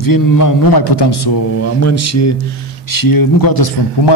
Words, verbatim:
Vin, nu mai puteam să o amân și, și încă o dată spun, cu